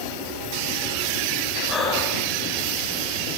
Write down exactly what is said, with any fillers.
(no speech)